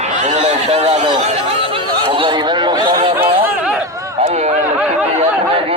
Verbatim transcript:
el Cerrado.